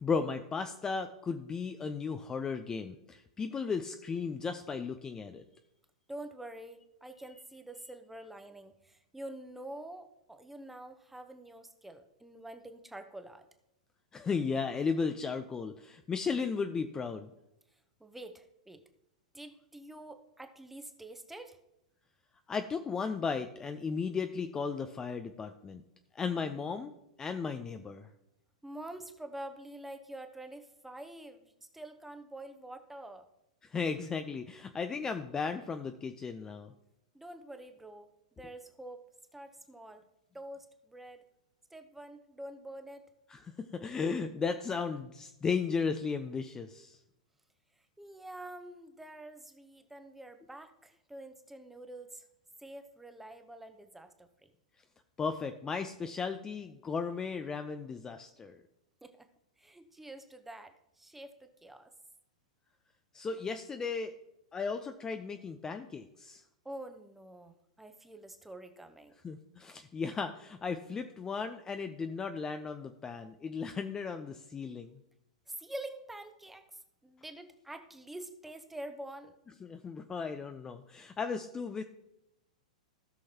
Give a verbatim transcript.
Bro, my pasta could be a new horror game. People will scream just by looking at it. Don't worry, I can see the silver lining. You know, you now have a new skill inventing charcoal art. Yeah, edible charcoal. Michelin would be proud. Wait, wait. Did you at least taste it? I took one bite and immediately called the fire department. And my mom and my neighbor. Mom's probably like you're twenty-five, still can't boil water. Exactly. I think I'm banned from the kitchen now. Don't worry, bro. There's hope. Start small. Toast, bread. Step one, don't burn it. That sounds dangerously ambitious. Yeah, um, there's we. Then we are back to instant noodles. Safe, reliable, and disaster free. Perfect. My specialty gourmet ramen disaster. Cheers to that. Chef to chaos. So, yesterday I also tried making pancakes. Oh no, I feel a story coming. Yeah, I flipped one and it did not land on the pan, it landed on the ceiling. Ceiling pancakes? Did it at least taste airborne? Bro, I don't know. I was too with